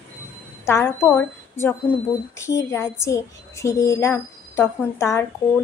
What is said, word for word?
তারপর যখন বুদ্ধির রাজ্যে ফিরে এলাম তখন তার কোল